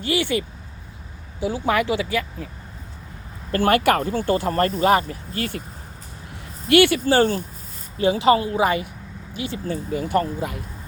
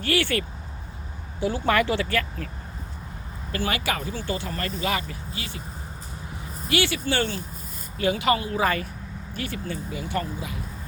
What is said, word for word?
ยี่สิบตัวลูกไม้ตัวตะเกียเนี่ยเป็นไม้เก่าที่บางโตทำไว้ดูรากเนี่ยยี่สิบยี่สิบหนึ่งเหลืองทองอุไรยี่สิบหนึ่งเหลืองทองอุไร